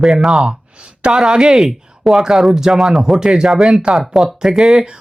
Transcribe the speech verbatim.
না। তার আগেই ওয়াকারুজ্জামান হটে যাবেন, তার পদ থেকে